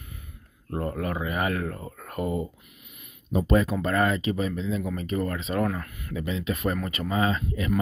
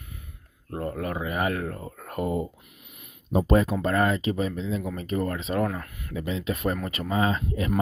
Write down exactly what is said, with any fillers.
lo, lo real, lo, lo, no puedes comparar equipo de Independiente con el equipo de Barcelona. Independiente fue mucho más, es más